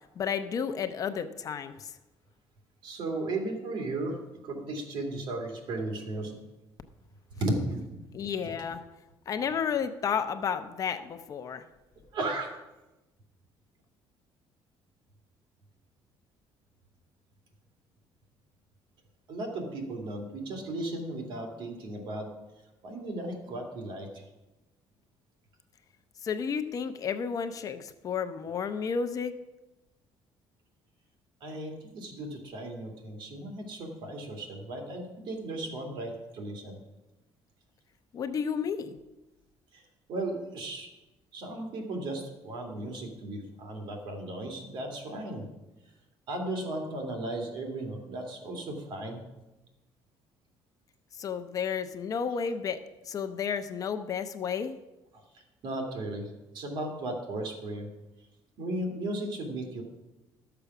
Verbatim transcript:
but I do at other times. So even for you, context changes how you experience music. Yeah, I never really thought about that before. A lot of people don't. We just listen without thinking about why we like what we like. So, do you think everyone should explore more music? I think it's good to try new things. You might surprise yourself, but I don't think there's one right to listen. What do you mean? Well, s- some people just want music to be fun background noise. That's fine. Others want to analyze every note. That's also fine. So there's no way be- so there's no best way. Not really. It's about what works for you. Mu- Music should make you